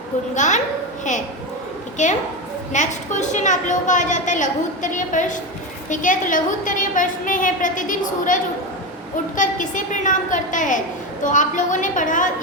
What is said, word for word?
गुणगान है। ठीक है, नेक्स्ट क्वेश्चन आप लोगों का आ जाता है लघु उत्तरीय प्रश्न। ठीक है, तो लघु उत्तरीय प्रश्न में है प्रतिदिन सूरज उठकर किसे प्रणाम करता है। तो आप लोगों ने पढ़ा